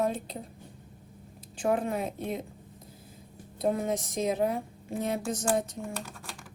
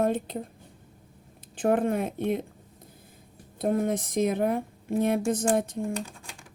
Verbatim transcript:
валиков. Черная и темно-серая. Не обязательно.